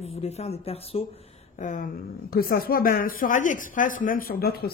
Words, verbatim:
Vous voulez faire des persos, euh, que ça soit ben, sur AliExpress ou même sur d'autres